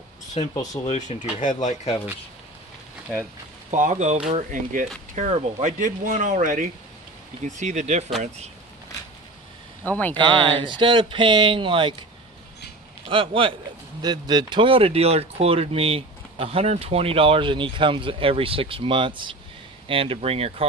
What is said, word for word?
simple solution to your headlight covers. Uh, fog over and get terrible. I did one already. You can see the difference. Oh my god. And instead of paying like uh, what the the Toyota dealer quoted me one hundred twenty dollars, and he comes every six months and to bring your car